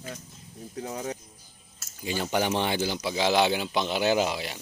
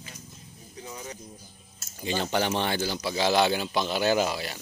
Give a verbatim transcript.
Yung pinakarera. Ganyan pala mga idol ang pag-aalaga ng pangkarera. O yan.